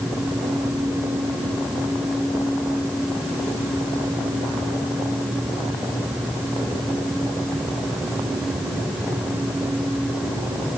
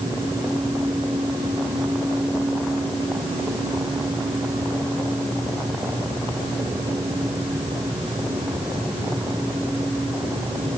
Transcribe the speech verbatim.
(no speech)